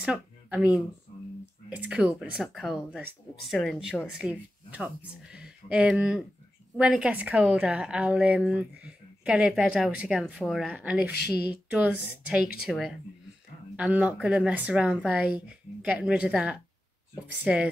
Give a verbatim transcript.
It's not, I mean, it's cool, but it's not cold. I'm still in short sleeve tops. Um, when it gets colder, I'll um, get her bed out again for her. And if she does take to it, I'm not going to mess around by getting rid of that upstairs.